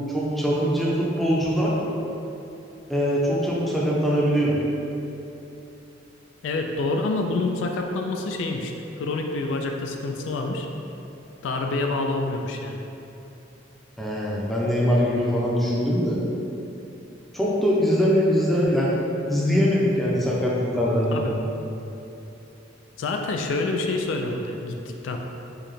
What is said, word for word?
Çok çabukçı futbolcular eee, çok çabuk sakatlanabiliyor. Evet doğru ama bunun sakatlanması şeymiş. Kronik bir bacakta sıkıntısı varmış. Darbeye bağlı olmuyormuş yani. He, ben Neymar gibi falan düşündüm de. Çok da izleme izle yani izleyemedik yani sakatlıklardan. Tabii. Zaten şöyle bir şey söylemedi gittikten.